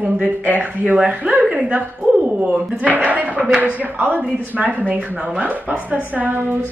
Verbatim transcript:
Ik vond dit echt heel erg leuk. En ik dacht, oeh, dit wil ik echt even proberen. Dus ik heb alle drie de smaken meegenomen. Pasta saus,